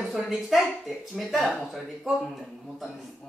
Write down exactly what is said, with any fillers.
それで行きたいって決めたらもうそれで行こうって思ったんです。